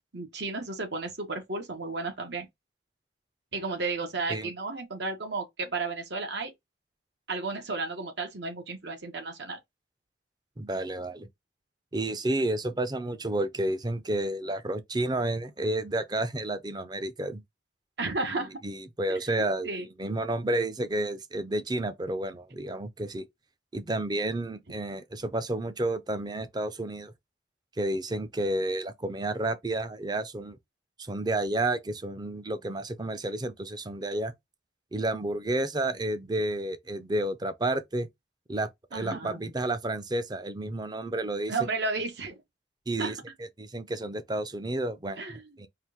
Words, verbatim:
En China eso se pone súper full, son muy buenas también. Y como te digo, o sea, aquí no vas a encontrar como que para Venezuela hay algo venezolano como tal, sino hay mucha influencia internacional. Vale, vale. Y sí, eso pasa mucho porque dicen que el arroz chino es, es de acá, de Latinoamérica. Y, y, pues, o sea, el Sí, mismo nombre dice que es, es de China, pero bueno, digamos que sí. Y también eh, eso pasó mucho también en Estados Unidos, que dicen que las comidas rápidas allá son, son de allá, que son lo que más se comercializa, entonces son de allá. Y la hamburguesa es de, es de otra parte. Las, eh, las ajá. papitas a la francesa, el mismo nombre lo El dice, nombre lo dice. y dice que, dicen que son de Estados Unidos. Bueno, en fin.